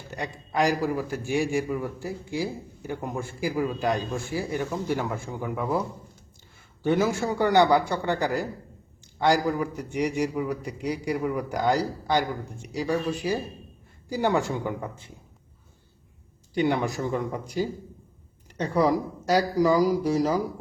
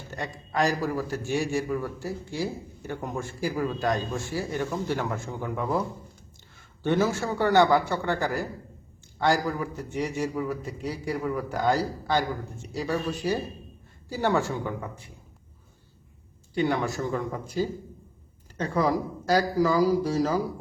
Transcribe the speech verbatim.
এক আয়ের পরিবর্তে জে, জের পরিবর্তে কে, এরকম বসে কে এর পরিবর্তে আই বসিয়ে এরকম দুই নম্বর সমীকরণ পাবো। দুই নং সমীকরণে আবার চক্রাকারে আয়ের পরিবর্তে জে, জের পরিবর্তে কে, কে এর পরিবর্তে আই, আয়ের পরিবর্তে জে, এভাবে বসিয়ে তিন নম্বর সমীকরণ পাচ্ছি। তিন নম্বর সমীকরণ পাচ্ছি। এখন এক নং, দুই নং